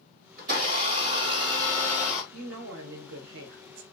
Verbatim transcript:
You know we're in good hands.